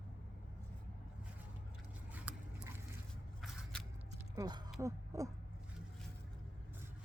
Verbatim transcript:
Oh, oh, oh.